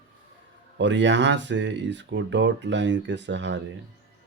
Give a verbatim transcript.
और यहाँ से इसको डॉट लाइन के सहारे